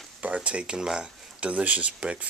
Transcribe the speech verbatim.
partake in my delicious breakfast.